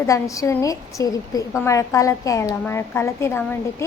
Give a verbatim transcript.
ധനുഷുവിന് ചെരുപ്പ് ഇപ്പോൾ മഴക്കാലമൊക്കെ ആയല്ലോ, മഴക്കാലത്ത് ഇടാൻ വേണ്ടിയിട്ട്